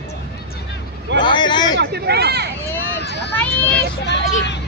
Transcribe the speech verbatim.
Lagi, lagi.